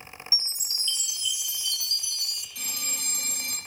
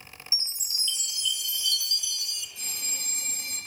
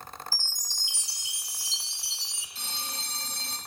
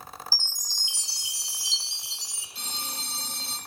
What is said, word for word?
(no speech)